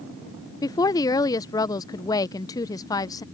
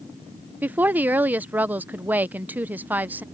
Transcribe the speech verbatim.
Before the earliest Ruggles could wake and toot his five cents,